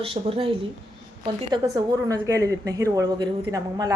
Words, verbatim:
वर्षभर राहिली, पण तिथं कसं वरूनच गॅलरीत ना हिरवळ वगैरे होती ना, मग मला